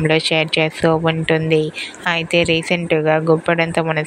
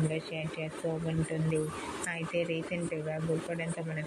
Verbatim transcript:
లో షేర్ చేస్తూ ఉంటుంది. అయితే రీసెంట్గా గుప్పడంత మన